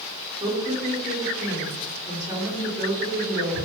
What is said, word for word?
Hope that this video experience can challenge your growth as a